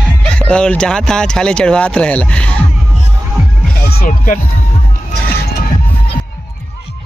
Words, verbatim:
और जहाँ तहाँ छाले चढ़वात रहेला शॉर्टकट